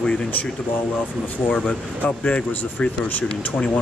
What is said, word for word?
You didn't shoot the ball well from the floor, but how big was the free throw shooting? twenty-one